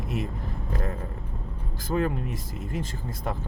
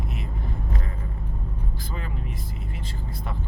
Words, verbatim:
і в своєму місті, і в інших містах.